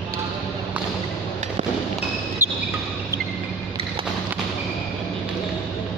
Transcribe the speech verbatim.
(no speech)